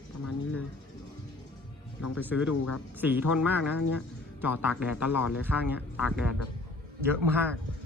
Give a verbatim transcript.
ประมาณนี้เลยลองไปซื้อดูครับสีทนมากนะอันเนี้ยจอดตากแดดตลอดเลยข้างเนี้ยตากแดดแบบเยอะมาก